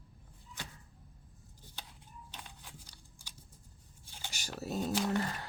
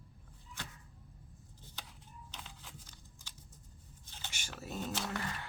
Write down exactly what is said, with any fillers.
Actually,